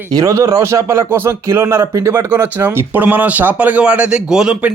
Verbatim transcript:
ఈ రోజు రవ్వ చేపల కోసం కిలోన్నర పిండి పట్టుకొని వచ్చినాం. ఇప్పుడు మనం చేపలకి వాడేది గోధుమ పిండి.